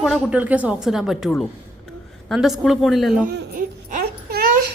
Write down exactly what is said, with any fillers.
പോണ കുട്ടികൾക്ക് സോക്സ് ഇടാൻ പറ്റുള്ളൂ. നന്ദ സ്കൂളിൽ പോണില്ലല്ലോ.